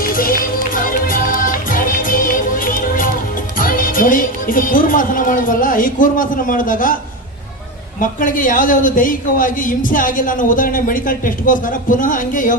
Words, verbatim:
ನೋಡಿ, ಇದು ಕೂರ್ಮಾಸನ ಮಾಡೋದಲ್ಲ. ಈ ಕೂರ್ಮಾಸನ ಮಾಡಿದಾಗ ಮಕ್ಕಳಿಗೆ ಯಾವುದೇ ಒಂದು ದೈಹಿಕವಾಗಿ ಹಿಂಸೆ ಆಗಿಲ್ಲ ಅನ್ನೋ ಉದಾಹರಣೆ ಮೆಡಿಕಲ್ ಟೆಸ್ಟ್ಗೋಸ್ಕರ ಪುನಃ ಹಂಗೆ